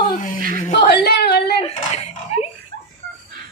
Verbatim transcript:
వల్లేను వల్లేను